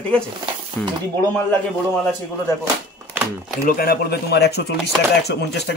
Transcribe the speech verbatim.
ঠিক আছে। যদি বড় মাল লাগে বড় মাল আছে, এগুলো দেখো, এগুলো কেনা পড়বে তোমার একশো চল্লিশ টাকা, একশো পঞ্চাশ টাকা